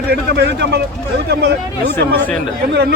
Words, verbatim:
എഴുന്നൂറ്റമ്പത് എഴുന്നൂറ്റമ്പത് എഴുന്നൂറ്റമ്പത്